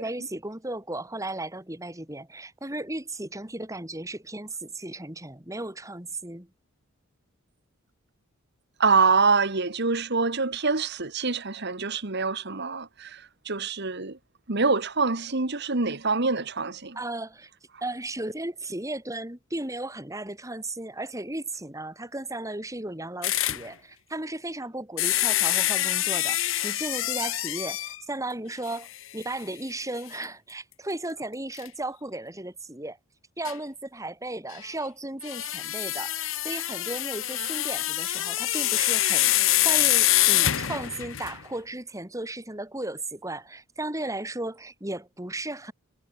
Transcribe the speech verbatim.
在一起工作过，后来来到迪拜这边。他说日企整体的感觉是偏死气沉沉，没有创新。啊，也就是说，就偏死气沉沉，就是没有什么，就是没有创新，就是哪方面的创新？呃呃，首先企业端并没有很大的创新，而且日企呢，它更相当于是一种养老企业，他们是非常不鼓励跳槽或换工作的。你进了这家企业，相当于说你把你的一生退休前的一生交付给了这个企业，是要论资排辈的，是要尊敬前辈的。所以很多人有一些新点子的时候，他并不是很欢迎你创新打破之前做事情的固有习惯，相对来说也不是很